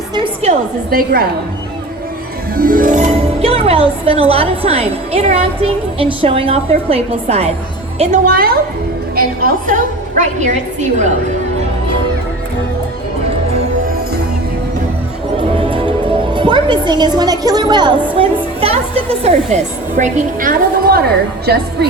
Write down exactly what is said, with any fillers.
their skills as they grow. Killer whales spend a lot of time interacting and showing off their playful side in the wild and also right here at SeaWorld. Porpoising is when a killer whale swims fast at the surface, breaking out of the water just for